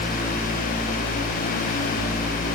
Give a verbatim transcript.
(no speech)